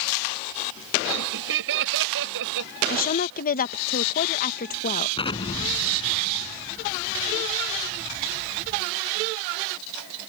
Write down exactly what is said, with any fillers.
We shall not give it up till a quarter after twelve.